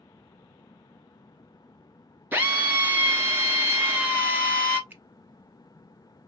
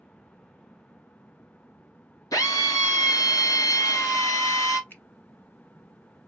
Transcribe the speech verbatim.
(no speech)